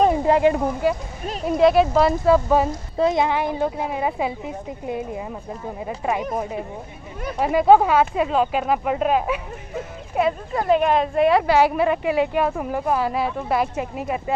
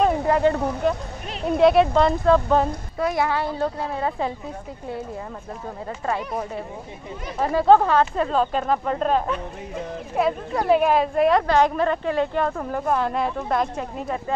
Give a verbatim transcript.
India gate घूम के, India gate बंद, सब बंद। तो यहाँ इन लोग ने मेरा सेल्फी स्टिक ले लिया है, मतलब जो मेरा ट्राइपॉड है वो, और मेरे को हाथ से ब्लॉक करना पड़ रहा है। कैसे चलेगा ऐसे यार, बैग में रख के लेके आओ, तुम लोग को आना है तो बैग चेक नहीं करते।